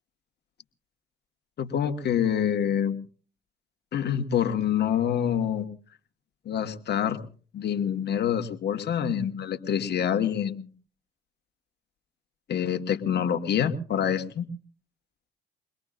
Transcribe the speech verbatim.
Supongo que por no gastar dinero de su bolsa en electricidad y en eh, tecnología para esto.